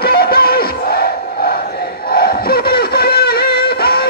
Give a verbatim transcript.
(no speech)